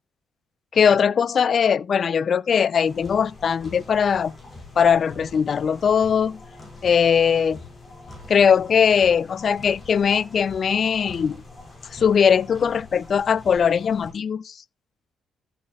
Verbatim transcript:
¿Qué otra cosa? Eh, bueno, yo creo que ahí tengo bastante para, para representarlo todo. Eh, Creo que, o sea, que, que me, que me sugieres tú con respecto a colores llamativos.